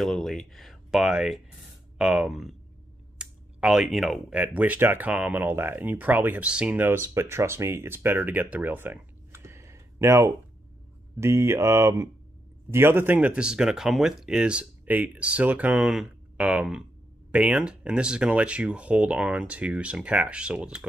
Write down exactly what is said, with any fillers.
particularly by, um, I'll, you know, at wish dot com and all that. And you probably have seen those, but trust me, it's better to get the real thing. Now, the, um, the other thing that this is going to come with is a silicone um, band, and this is going to let you hold on to some cash. So we'll just go